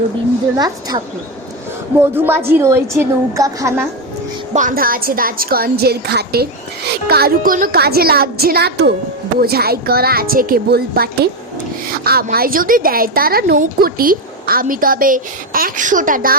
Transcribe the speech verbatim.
রবীন্দ্রনাথ ঠাকুর। মধুমাঝি রয়েছে নৌকাখানা, বাঁধা আছে রাজগঞ্জের ঘাটে, কারু কোনো কাজে লাগছে না তো, বোঝাই করা আছে কেবল পাটে। আমায় যদি দেয় তারা নৌকোটি, আমি তবে একশোটা